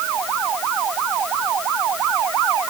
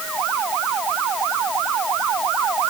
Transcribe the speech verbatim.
(no speech)